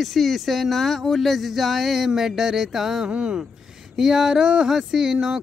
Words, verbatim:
किसी से ना उलझ जाए मैं डरता हूँ यारो हसीनों